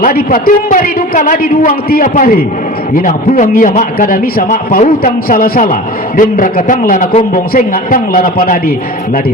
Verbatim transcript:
Ladi patumbar duka ladi duang tiap hari. Inang puang ia mak kadamisa mak pautang salah-salah. Den rakatang lana kombong sengak tang lana panadi. Ladi